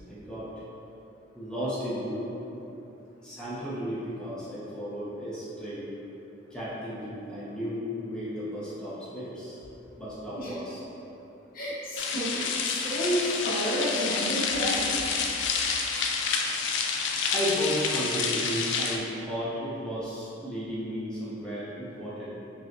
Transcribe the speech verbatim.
I got lost in, you know, Santorini because I followed a straight cat thinking I knew where the bus stop waves. Bus stop was. So, so you followed a magic cat? I rode comfortably. I thought it was leading me somewhere important.